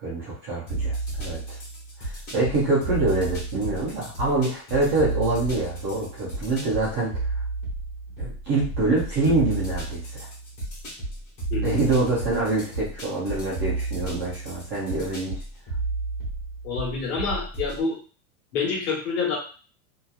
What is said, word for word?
Gönlüm çok çarpıcı. Evet. Belki köprü de öyledir, bilmiyorum da. Ama evet evet olabilir ya. Doğru, köprüde de zaten ilk bölüm film gibi neredeyse. Hı. Belki de o da senaryo yükseltmiş olabilirler diye düşünüyorum ben şu an. Sen diye öyle değil. Olabilir ama ya bu bence köprüde da